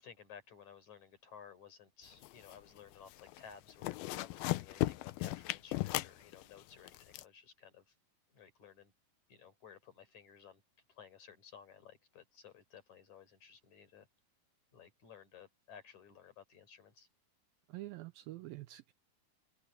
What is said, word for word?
thinking back to when I was learning guitar, it wasn't, you know, I was learning off like tabs or whatever. I wasn't learning anything about the actual instrument or, you know, notes or anything. I was just kind of like learning, you know, where to put my fingers on playing a certain song I liked. But so it definitely has always interested me to like learn to actually learn about the instruments. Oh yeah, absolutely. It's